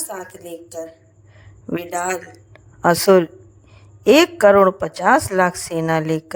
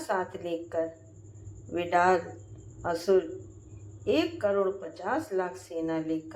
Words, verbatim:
साथ लेकर विडाल असुर एक करोड़ पचास लाख सेना लेकर